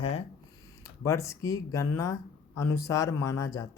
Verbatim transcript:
है वर्ष की गणना अनुसार माना जाता है।